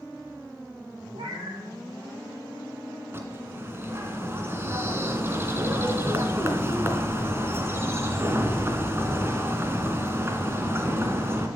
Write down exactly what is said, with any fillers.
(no speech)